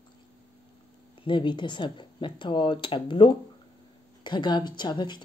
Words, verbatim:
ለቤተሰብ መታወቂያ ብሎ ከጋብቻ በፊት